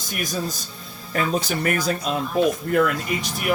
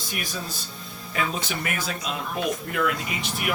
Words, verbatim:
seasons and looks amazing on both. We are in H D R.